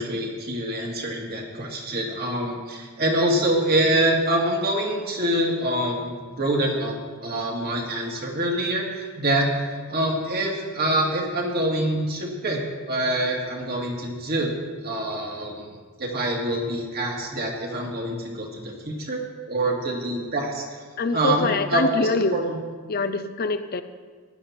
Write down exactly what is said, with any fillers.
Appreciate you answering that question. Um, and also, it, um, I'm going to um, broaden up uh, my answer earlier that um, if uh, if I'm going to pick or if I'm going to do um, if I will be asked that if I'm going to go to the future or to the past, I'm so sorry, um, I can't um, hear first of you. all, You're disconnected.